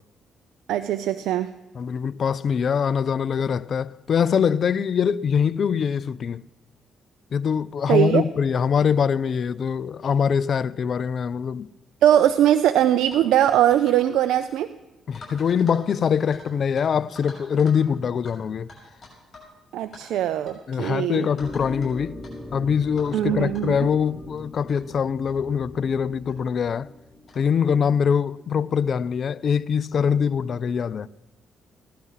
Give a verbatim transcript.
अच्छा अच्छा अच्छा। हाँ बिल्कुल पास में ही है, आना जाना लगा रहता है, तो ऐसा लगता है कि यार यहीं पे हुई है ये शूटिंग। ये तो सही हमारे है। ऊपर ही है, हमारे बारे में ये है, तो हमारे शहर के बारे में है मतलब। तो उसमें संदीप हुड्डा और हीरोइन कौन है उसमें? हीरोइन बाकी सारे करेक्टर नए हैं, आप सिर्फ रणदीप हुड्डा को जानोगे। अच्छा ओके। है तो ये काफी पुरानी मूवी, अभी जो उसके हम्म करेक्टर है हम्म। वो काफी अच्छा, मतलब उनका करियर अभी तो बन गया है, लेकिन उनका नाम मेरे को प्रॉपर ध्यान नहीं है, एक ही इसका रणदीप हुड्डा का ही याद है।